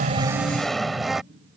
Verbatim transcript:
(no speech)